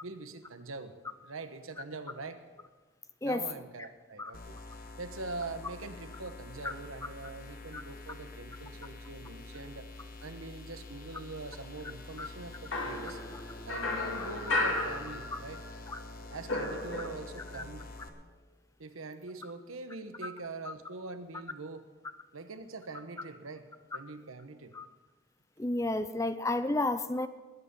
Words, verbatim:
We'll visit Tanjavur, right? It's a Tanjavur, right? Now Yes. I'm correct, right? Okay. Let's uh, make a trip for Tanjavur and uh, we can go for the temples which you mentioned and we'll just Google uh, some more information about the place and we'll go with our family, right? As the other two are also coming. If your auntie is okay, we'll take her also and we'll go. Like, and it's a family trip, right? Friendly family trip. Yes, like I will ask my